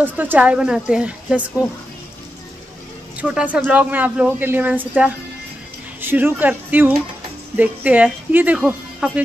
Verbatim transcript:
दोस्तों चाय बनाते हैं, लेट्स गो। छोटा सा ब्लॉग में आप लोगों के लिए मैंने सोचा शुरू करती हूँ, देखते हैं। ये देखो आपके